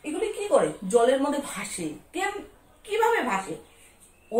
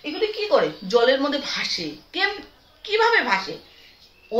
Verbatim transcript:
এগুলি কি করে? জলের মধ্যে ভাসে। কেম কিভাবে ভাসে?